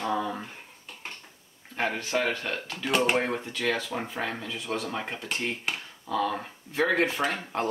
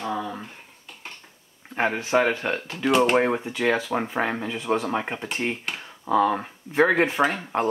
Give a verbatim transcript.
um, I decided to, to do away with the J S one frame. It just wasn't my cup of tea. Um, very good frame. I